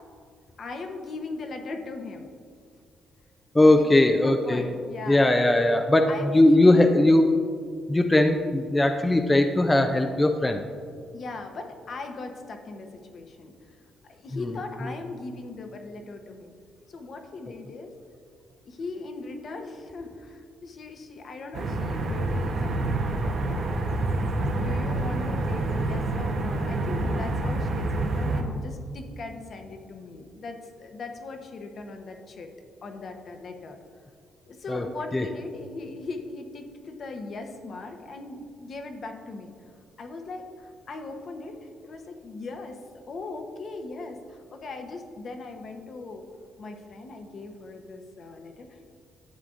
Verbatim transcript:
I am giving the letter to him. You get Okay, my okay. point? Yeah. Yeah, yeah, yeah. But I'm you you giving. he- you you tend you actually try to ha- help your friend. Yeah, but I got stuck in the situation. He thought I Hmm. am giving the letter to him. So what he did is, he in return, she she I don't know, she gave me something like, do you want to take it, yes or no? I think that's how she has written, and just tick and send it to me. That's that's what she written on that chit, on that uh, letter. So what he did, Okay. he, he he ticked to the yes mark and gave it back to me. I was like, I opened it. It was like, yes. Oh, okay, yes. Okay, I just then I went to my friend. I gave her this uh, letter.